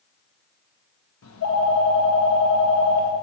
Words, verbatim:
(no speech)